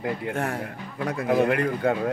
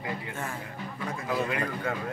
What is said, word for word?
பேட்டி எடுத்தாங்க. வணக்கம். அவர் வெளியூர்காரர்.